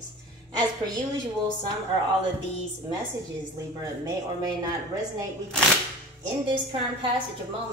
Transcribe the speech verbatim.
As per usual, some or all of these messages, Libra, may or may not resonate with you in this current passage of moment.